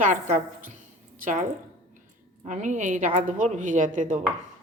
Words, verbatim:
চার কাপ চাল আমি এই রাতভর ভিজাতে দেবো।